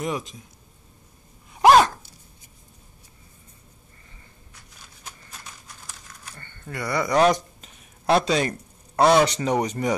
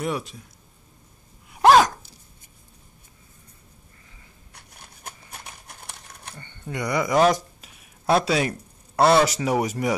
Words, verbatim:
Śmiejocie. A! Yeah, I, I think our snow is melting.